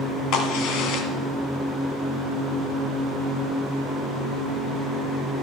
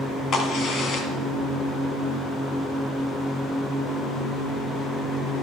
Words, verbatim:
(no speech)